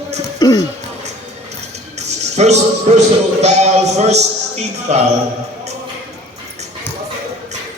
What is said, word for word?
First personal foul, first team foul.